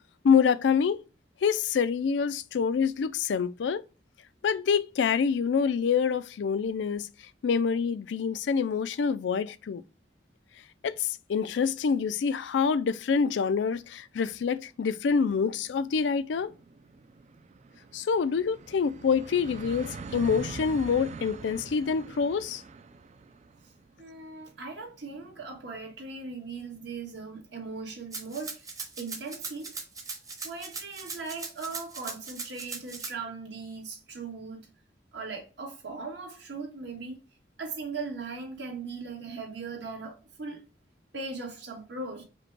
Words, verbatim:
Murakami, his surreal stories look simple, but they carry, you know, layer of loneliness, memory, dreams, and emotional void too. It's interesting, you see how different genres reflect different moods of the writer. So, do you think poetry reveals emotion more intensely than prose? Hmm, I don't think a poetry reveals these um, emotions more intensely. Poetry is like a concentrated from the truth, or like a form of truth. Maybe a single line can be like heavier than a full page of some prose.